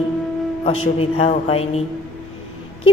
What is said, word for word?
অসুবিধাও হয়নি।